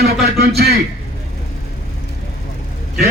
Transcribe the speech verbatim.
ఒకటి నుంచి